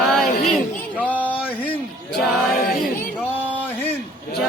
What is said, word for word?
Joy Hind, Joy Hind, Joy Hind, Joy Hind.